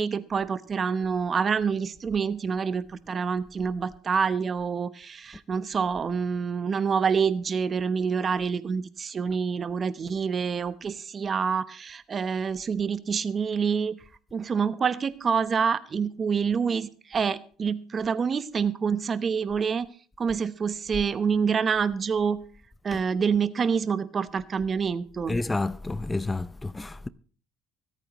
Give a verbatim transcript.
che poi porteranno, avranno gli strumenti magari per portare avanti una battaglia o non so, un- una nuova legge per migliorare le condizioni lavorative o che sia eh, sui diritti civili, insomma, un qualche cosa in cui lui è il protagonista inconsapevole, come se fosse un ingranaggio eh, del meccanismo che porta al cambiamento. Esatto, esatto.